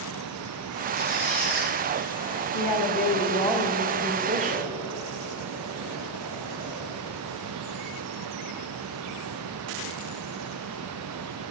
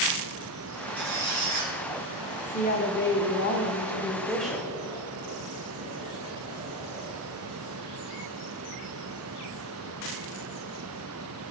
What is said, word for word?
The alligator always be fishing.